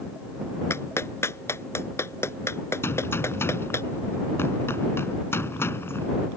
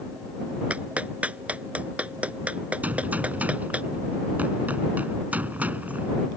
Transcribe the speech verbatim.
(no speech)